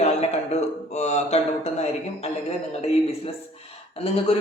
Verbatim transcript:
ആളിനെ കണ്ടു കണ്ടുമുട്ടുന്നതായിരിക്കും. അല്ലെങ്കിൽ നിങ്ങളുടെ ഈ ബിസിനസ് നിങ്ങൾക്കൊരു